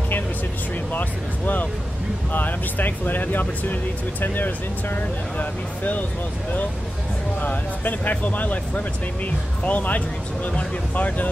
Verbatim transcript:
cannabis industry in Boston as well. Uh, and I'm just thankful that I had the opportunity to attend there as an intern and uh, meet Phil as well as Bill. Uh, it's been impactful in my life forever. It's made me follow my dreams and really want to be a part of